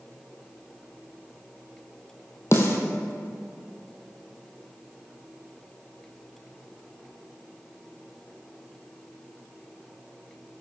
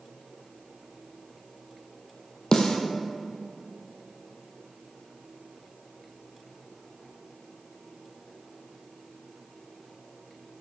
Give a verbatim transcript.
(no speech)